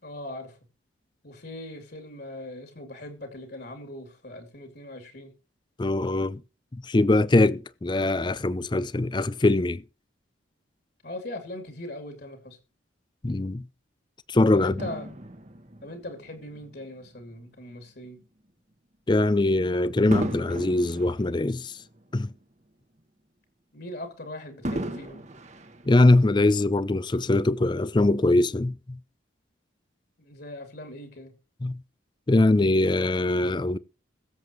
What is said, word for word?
اه عارفه. وفي فيلم آه، اسمه بحبك اللي كان عامله في ألفين واتنين وعشرين. اه اه. في بقى تاج ده آخر مسلسل آخر فيلم يعني. اه في افلام كتير قوي تامر حسني. مم. تتفرج طب عليه. انت طب انت بتحب مين تاني مثلا كممثلين؟ يعني آه، كريم عبد العزيز وأحمد عز. مين اكتر واحد بتحبه فيهم؟ يعني أحمد عز برضه مسلسلاته كو- أفلامه كويسة. زي افلام ايه كده؟ يعني آه،